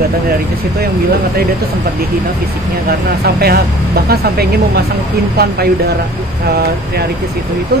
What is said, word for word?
Data dari ke situ yang bilang katanya dia tuh sempat dihina fisiknya karena sampai bahkan sampai ingin memasang implan payudara. Uh, dari ke situ itu